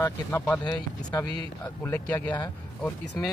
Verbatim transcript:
कितना पद है इसका भी उल्लेख किया गया है और इसमें